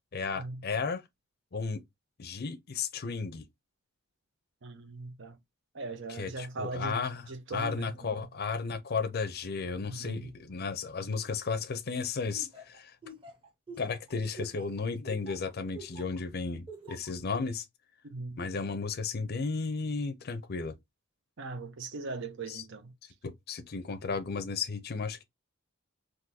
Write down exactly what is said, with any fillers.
É a Hum. Air on G-String, Ah, tá. É, que já, é já tipo fala de, A, de tom, ar na, né? co- ar na corda G. Eu não sei, nas, as músicas clássicas têm essas características que eu não entendo exatamente de onde vêm esses nomes, Uhum. mas é uma música assim bem tranquila. Ah, vou pesquisar depois, então. Se tu, se tu encontrar algumas nesse ritmo, acho que